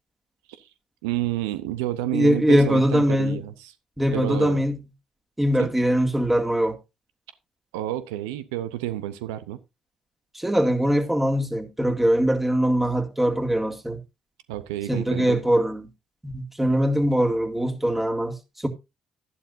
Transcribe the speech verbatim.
Mm, yo Y también de, y de empezó pronto entre también, ellas, de pronto pero también sí. invertir en un celular nuevo. Oh, ok, pero tú tienes un buen celular, ¿no? Sí, la tengo un iPhone once pero quiero invertir en uno más actual porque no sé. Ok, Siento que comprendo. por, simplemente por gusto nada más.